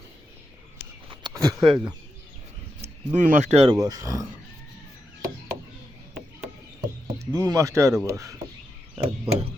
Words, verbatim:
দুই মাস টাকার বাস, দুই মাস টাকার বাস একবার